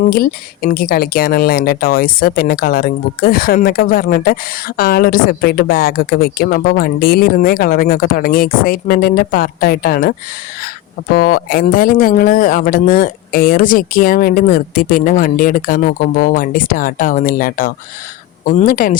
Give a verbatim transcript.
എങ്കിൽ എനിക്ക് കളിക്കാനുള്ള എൻ്റെ ടോയ്സ്, പിന്നെ കളറിംഗ് ബുക്ക് എന്നൊക്കെ പറഞ്ഞിട്ട് ആളൊരു സെപ്പറേറ്റ് ബാഗൊക്കെ വെക്കും. അപ്പോൾ വണ്ടിയിലിരുന്നേ കളറിംഗ് ഒക്കെ തുടങ്ങി. എക്സൈറ്റ്മെൻറ്റിൻ്റെ പാർട്ടായിട്ടാണ്. അപ്പോൾ എന്തായാലും ഞങ്ങൾ അവിടെ നിന്ന് എയർ ചെക്ക് ചെയ്യാൻ വേണ്ടി നിർത്തി. പിന്നെ വണ്ടി എടുക്കാൻ നോക്കുമ്പോൾ വണ്ടി സ്റ്റാർട്ട് ആവുന്നില്ല കേട്ടോ. ഒന്ന് ടെൻഷൻ